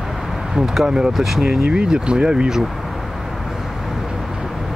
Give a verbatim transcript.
Ну, камера точнее не видит, но я вижу.